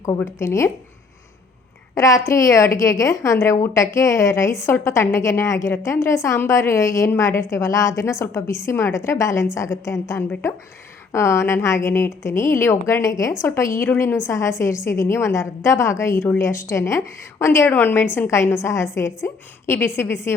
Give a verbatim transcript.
ಹಾಕ್ಕೊಬಿಡ್ತೀನಿ. ರಾತ್ರಿ ಅಡುಗೆಗೆ ಅಂದರೆ ಊಟಕ್ಕೆ ರೈಸ್ ಸ್ವಲ್ಪ ತಣ್ಣಗೇನೆ ಆಗಿರುತ್ತೆ, ಅಂದರೆ ಸಾಂಬಾರು ಏನು ಮಾಡಿರ್ತೀವಲ್ಲ ಅದನ್ನು ಸ್ವಲ್ಪ ಬಿಸಿ ಮಾಡಿದ್ರೆ ಬ್ಯಾಲೆನ್ಸ್ ಆಗುತ್ತೆ ಅಂತ ಅಂದ್ಬಿಟ್ಟು ನಾನು ಹಾಗೇ ಇಡ್ತೀನಿ. ಇಲ್ಲಿ ಒಗ್ಗರಣೆಗೆ ಸ್ವಲ್ಪ ಈರುಳ್ಳಿನೂ ಸಹ ಸೇರಿಸಿದ್ದೀನಿ, ಒಂದು ಅರ್ಧ ಭಾಗ ಈರುಳ್ಳಿ ಅಷ್ಟೇ, ಒಂದೆರಡು ಒಣಮೆಣಸಿನ್ಕಾಯಿನೂ ಸಹ ಸೇರಿಸಿ ಈ ಬಿಸಿ ಬಿಸಿ